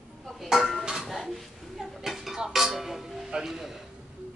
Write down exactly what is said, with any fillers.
Okay, so we're done. Let's off the